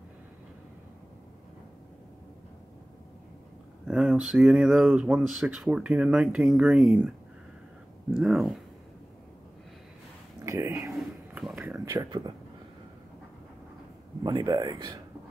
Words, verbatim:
I don't see any of those. one, six, fourteen, and nineteen green. No. Okay, come up here and check for the money bags.